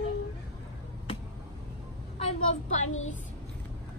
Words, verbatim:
I love bunnies.